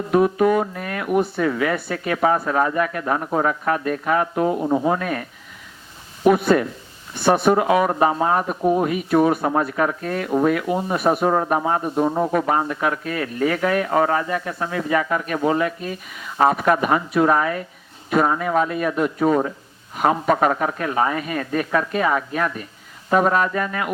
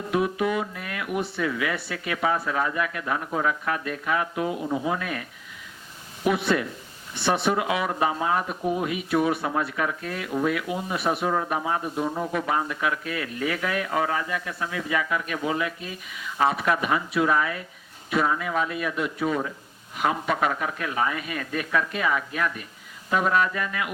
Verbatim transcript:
दूतों ने उस वैश्य के पास राजा के धन को रखा देखा तो उन्होंने उस ससुर और दामाद को ही चोर समझ करके वे उन ससुर और दामाद दोनों को बांध करके ले गए और राजा के समीप जाकर के बोले कि आपका धन चुराए चुराने वाले या दो चोर हम पकड़ करके लाए हैं, देख करके आज्ञा दें। तब राजा ने